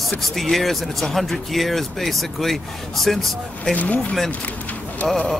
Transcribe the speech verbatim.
sixty years, and it's one hundred years basically since a movement uh,